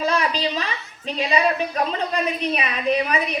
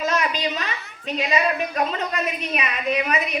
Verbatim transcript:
அப்படியேமா நீங்க எல்லாரும் அப்படியே கம்முன்னு உட்காந்துக்கிட்டீங்க. அதே மாதிரி